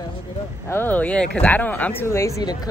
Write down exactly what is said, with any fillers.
Oh yeah, cause I don't. I'm too lazy to cook.